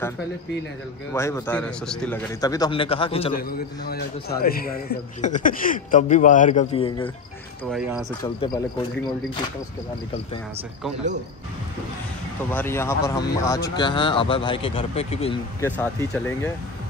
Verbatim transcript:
पहले पी लें चल के, वही बता रहे सुस्ती लग रही, तभी तो हमने कहा कि चलो तब भी बाहर का पिएंगे। तो भाई यहाँ से चलते, पहले कोल्ड ड्रिंक वोल्ड ड्रिंक पीते हैं, उसके बाद निकलते हैं यहाँ से। कौन? तो भाई यहाँ पर हम आ चुके हैं अभय भाई के घर पे, क्योंकि इनके साथ ही चलेंगे